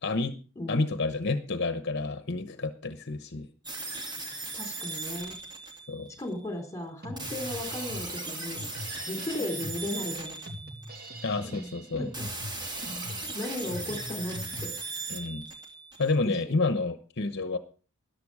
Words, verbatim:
網、うん、網とかあるじゃん、ネットがあるから見にくかったりするし。確かにね。そうしかもほらさ、判定が分かんない時にリプレイで見れないじゃん。ああ、そうそうそう。何が起こったのって。うん。まあ、でもね、今の球場は